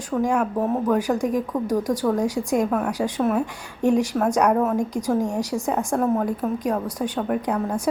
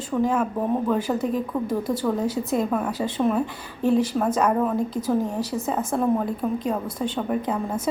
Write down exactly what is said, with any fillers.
শুনে আব্বু আম্মু বরিশাল থেকে খুব দ্রুত চলে এসেছে এবং আসার সময় ইলিশ মাছ আরও অনেক কিছু নিয়ে এসেছে। আসসালামু আলাইকুম, কি অবস্থা সবার, কেমন আছে?